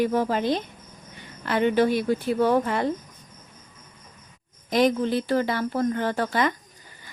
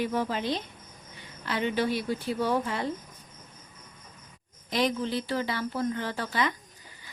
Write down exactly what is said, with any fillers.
দিব পাৰি আৰু দহি গুঠিবও ভাল। এই গুলিটোৰ দাম পোন্ধৰ টকা